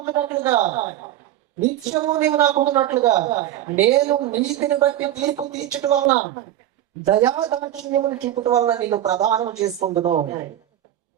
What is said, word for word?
పొందినట్లుగా నిత్యము నీవు నాకు పొందినట్లుగా నేను నీతిని బట్టి తీర్పు తీర్చడం వలన దయాదాక్షిణ్యమును చూపటం వలన నేను ప్రదానం చేసుకుంటున్నాను.